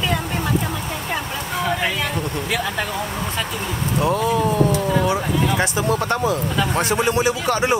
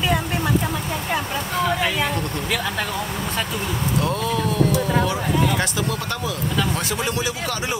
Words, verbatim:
Dia ambil macam-macam pelaku orang yang dia antara orang nombor satu beli. Oh, customer pertama. pertama. Masa mula-mula buka dulu.